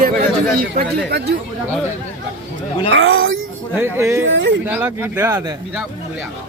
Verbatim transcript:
Ê, ê, đã là kịp thế à thế?